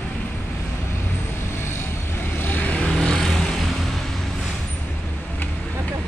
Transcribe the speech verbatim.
(no speech)